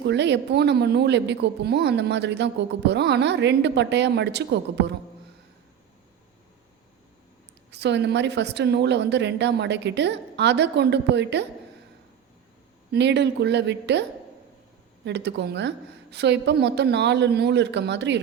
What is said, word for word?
குள்ளே எப்போவும் நம்ம நூல் எப்படி கோப்போமோ அந்த மாதிரி தான் கோக்க போகிறோம். ஆனால் ரெண்டு பட்டையாக மடித்து கோக்க போகிறோம். ஸோ இந்த மாதிரி ஃபஸ்ட்டு நூலை வந்து ரெண்டாக மடக்கிட்டு அதை கொண்டு போயிட்டு நீடில்குள்ளே விட்டு எடுத்துக்கோங்க. ஸோ இப்போ மொத்தம் நாலு நூல் இருக்க மாதிரி இருக்கும்.